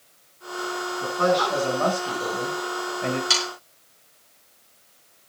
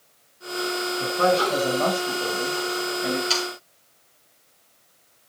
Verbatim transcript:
The flesh has a musky odor, and it